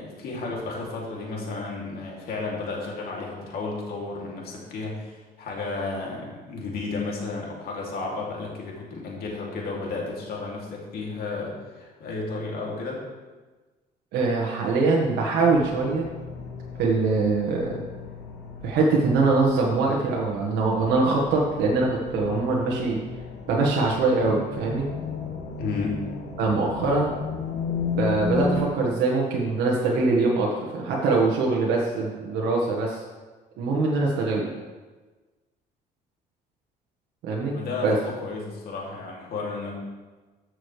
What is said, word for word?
في حاجة في آخر فترة دي مثلًا فعلًا بدأت أشتغل عليها وبتحاول تطوّر من نفسك فيها، حاجة جديدة مثلًا أو حاجة صعبة بقى لك كده كنت مأجلها وكده وبدأت تشتغل نفسك فيها بأي طريقة أو كده؟ آآ حاليًا باحاول شوية في ال في حتّة إن أنا أنظّم وقتي أو إن هو إن أنا أخطّط، لإن أنا كنت عمومًا ماشي بامشّي عشوائي أوي فاهمني؟ إمم. فمؤخرًا ب بدأت أفكّر إزاي ممكن إن أنا أستغل اليوم أكتر فاهم، حتّى لو شغل بس، دراسة بس، المهم إن أنا أستغلّه. فاهمني؟ وده بس. خطوة كويسة الصراحة يعني حوار إنك